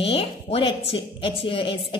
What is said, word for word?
ഒരു H H